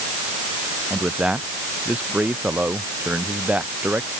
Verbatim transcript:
And with that, this brave fellow turned his back directly